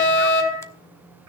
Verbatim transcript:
(no speech)